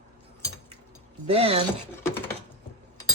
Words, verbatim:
Then,